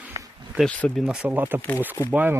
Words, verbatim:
Теж собі на салата повискубаємо.